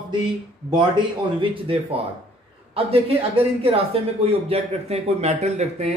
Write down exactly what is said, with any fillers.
the body on which they fall. अब देखिए, अगर इनके रास्ते में कोई ऑब्जेक्ट रखते हैं, कोई मेटल रखते हैं,